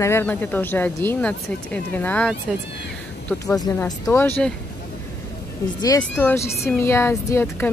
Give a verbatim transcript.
Наверное, где-то уже одиннадцать-двенадцать. Тут возле нас тоже. И здесь тоже семья с детками.